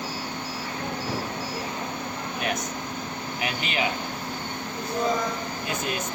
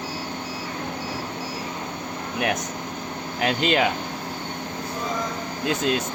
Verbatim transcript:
Yes, and here this is